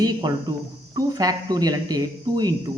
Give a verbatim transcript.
equal to two factorial అంటే two into